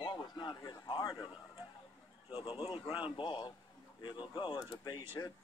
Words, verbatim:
ball was not hit hard enough. So the little ground ball, it'll go as a base hit.